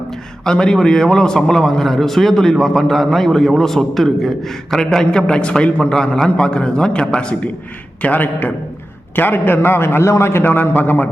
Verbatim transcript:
அது மாதிரி இவர் எவ்வளோ சம்பளம் வாங்குறாரு, சுயதொழில் பண்ணுறாருன்னா இவருக்கு எவ்வளோ சொத்து இருக்குது, கரெக்டாக இன்கம் டேக்ஸ் ஃபைல் பண்ணுறாங்களான்னு பார்க்குறது தான் கெப்பாசிட்டி. கேரக்டர் கேரக்டர்னால் அவன் நல்லவனா கெட்டவனான்னு பார்க்க மாட்டான்.